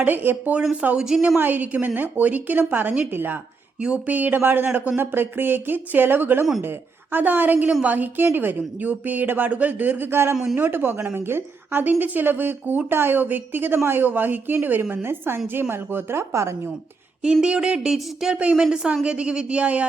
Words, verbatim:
ഇടപാട് എപ്പോഴും സൗജന്യമായിരിക്കുമെന്ന് ഒരിക്കലും പറഞ്ഞിട്ടില്ല. യു പി ഐ ഇടപാട് നടക്കുന്ന പ്രക്രിയയ്ക്ക് ചെലവുകളുമുണ്ട്. അതാരെങ്കിലും വഹിക്കേണ്ടി വരും. യു പി ഐ ഇടപാടുകൾ ദീർഘകാലം മുന്നോട്ട് പോകണമെങ്കിൽ അതിന്റെ ചിലവ് കൂട്ടായോ വ്യക്തിഗതമായോ വഹിക്കേണ്ടി വരുമെന്ന് സഞ്ജയ് മൽഹോത്ര പറഞ്ഞു. ഇന്ത്യയുടെ ഡിജിറ്റൽ പേയ്മെന്റ് സാങ്കേതിക വിദ്യയായ